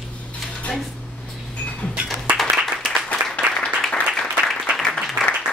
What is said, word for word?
Thanks.